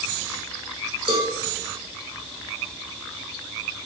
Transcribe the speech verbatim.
(no speech)